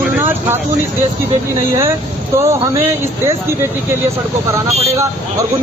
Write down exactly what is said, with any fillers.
खातून इस देश की बेटी नहीं है तो हमें इस देश की बेटी के लिए सड़कों पर आना पड़ेगा और